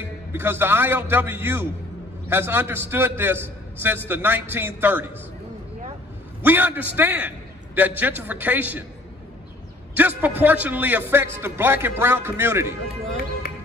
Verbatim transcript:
because the I L W U has understood this since the nineteen thirties. We understand that gentrification disproportionately affects the black and brown community.